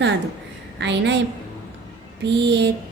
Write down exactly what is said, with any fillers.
కాదు. అయినా పిఏ